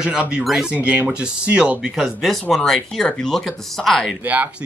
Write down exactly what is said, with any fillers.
of the racing game, which is sealed, because this one right here, if you look at the side, they actually